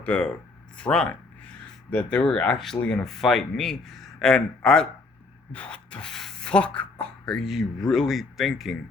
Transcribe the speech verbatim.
the front, that they were actually gonna fight me. And I, what the fuck are you really thinking?